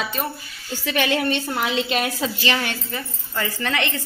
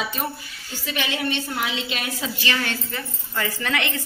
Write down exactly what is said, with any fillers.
आती हूँ। उससे पहले हम ये सामान लेके आए हैं, सब्जियां हैं इसमें, और इसमें ना एक